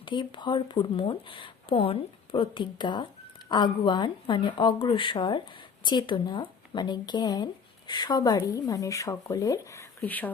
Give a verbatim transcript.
ভরপুর মন, পণ প্রতিজ্ঞা, আগুয়ান মানে অগ্রসর, চেতনা মানে জ্ঞান, সবারই মানে সকলের, কৃষক